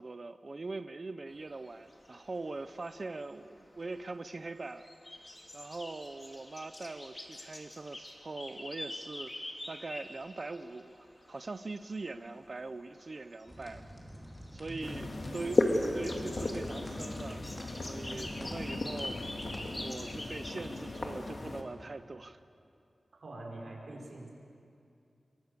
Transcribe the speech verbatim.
做的，我因为没日没夜的玩，然后我发现我也看不清黑白了。然后我妈带我去看医生的时候，我也是大概两百五，好像是一只眼两百五，一只眼两百，所以对对近视非常深的。所以从那以后我就被限制住了，就不能玩太多。后来你还被限制？